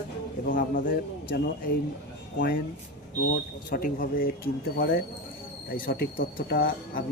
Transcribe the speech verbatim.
এবং আপনাদের যেন এই কয়েন নোট সঠিকভাবে কিনতে পারে, তাই সঠিক তথ্যটা আমি